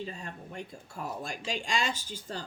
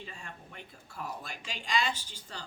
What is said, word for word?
to have a wake-up call. Like, they asked you something.